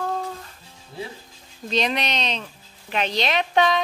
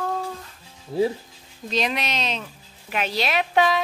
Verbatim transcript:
Vienen galletas.